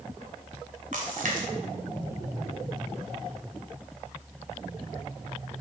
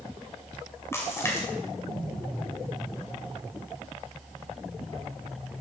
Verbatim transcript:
(no speech)